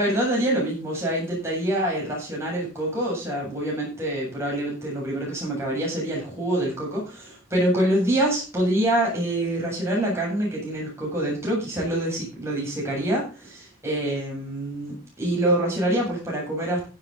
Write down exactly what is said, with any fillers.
La verdad haría lo mismo, o sea, intentaría eh, racionar el coco, o sea, obviamente, probablemente lo primero que se me acabaría sería el jugo del coco, pero con los días podría eh, racionar la carne que tiene el coco dentro, quizás lo, desi- lo disecaría eh, y lo racionaría pues para comer